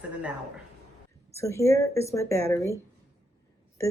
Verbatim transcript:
in an hour. So here is my battery.